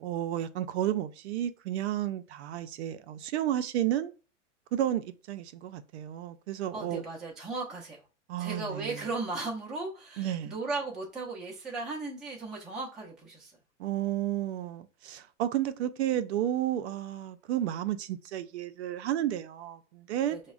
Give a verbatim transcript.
어 약간 거름 없이 그냥 다 이제 어 수용하시는 그런 입장이신 것 같아요. 그래서 어 네 어 맞아요. 정확하세요. 아 제가 왜 네. 그런 마음으로 네. 노라고 못하고 예스를 하는지 정말 정확하게 보셨어요. 어. 아 근데 그렇게 노 아 그 마음은 진짜 이해를 하는데요. 근데 네네.